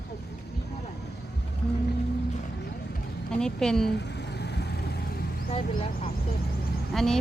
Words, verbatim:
อันนี้เป็นได้ไปแล้วสามเส้นอันนี้